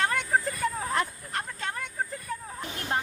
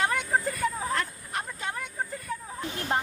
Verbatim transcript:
Camera করছেন কেন? আপনি ক্যামেরা করছেন কেন?